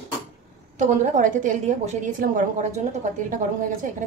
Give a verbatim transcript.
তো বন্ধুরা কড়াইতে তেল দিয়ে বসিয়ে দিয়েছিলাম গরম করার জন্য। তো তেলটা গরম হয়ে গেছে, এখানে